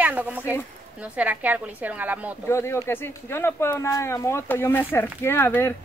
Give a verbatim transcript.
Como que, sí. ¿No será que algo le hicieron a la moto? Yo digo que sí. Yo no puedo nada en la moto. Yo me acerqué a ver